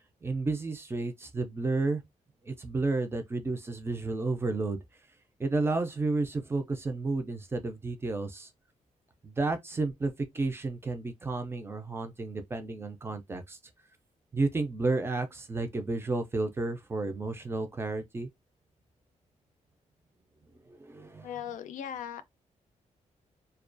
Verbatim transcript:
In busy streets, the blur it's blur that reduces visual overload. It allows viewers to focus on mood instead of details. That simplification can be calming or haunting depending on context. Do you think blur acts like a visual filter for emotional clarity? Well, yeah,